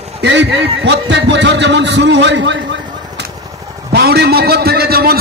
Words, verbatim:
এই প্রত্যেক বছর যেমন শুরু হয় বাউড়ি মকর থেকে যেমন